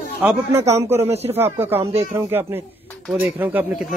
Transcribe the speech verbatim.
आप अपना काम करो, मैं सिर्फ आपका काम देख रहा हूँ कि आपने वो देख रहा हूँ कि आपने कितना